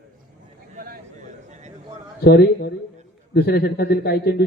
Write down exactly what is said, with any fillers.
sorry दुसऱ्या षटकातील काही चेंडू